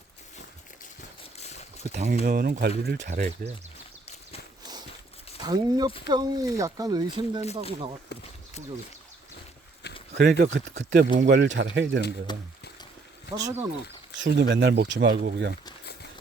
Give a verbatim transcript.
그 당뇨는 관리를 잘해야 돼. 당뇨병이 약간 의심된다고 나왔더라, 소견. 그러니까 그, 그때 몸 관리를 잘 해야 되는 거야. 잘 하잖아. 술도 맨날 먹지 말고 그냥